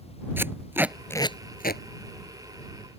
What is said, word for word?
(no speech)